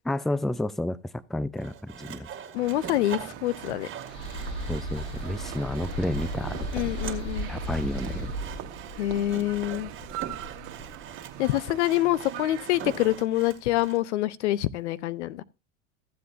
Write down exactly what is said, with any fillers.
あ、そうそうそうそう、なんかサッカーみたいな感じになって。もうまさに e スポーツだね。そうそうそう、メッシのあのプレー見たみたいな。うんうんうん、やばいよね。へえ。で、さすがにもうそこについてくる友達はもうその一人しかいない感じなんだ。